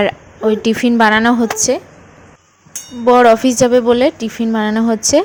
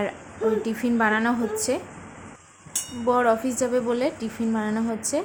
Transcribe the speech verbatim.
আর ওই টিফিন বানানো হচ্ছে, বর অফিস যাবে বলে টিফিন বানানো হচ্ছে।